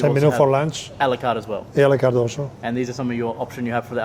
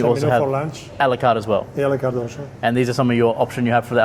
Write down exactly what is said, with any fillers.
ten minutes for lunch. A la carte as well. A la carte also. And these are some of your options you have for the